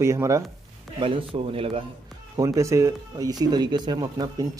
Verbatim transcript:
तो ये हमारा बैलेंस शो होने लगा है। फ़ोन पे से इसी तरीके से हम अपना पिन